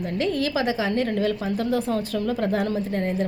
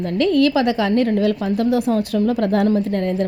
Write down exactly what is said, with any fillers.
అండి. ఈ పథకాన్ని రెండు వేల పంతొమ్మిదవ సంవత్సరంలో ప్రధానమంత్రి నరేంద్ర